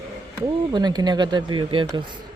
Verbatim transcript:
Oo, bununkine kadar büyük ya kız.